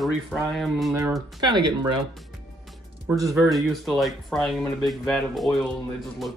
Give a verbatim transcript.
refry them and they're kind of getting brown. We're just very used to like frying them in a big vat of oil and they just look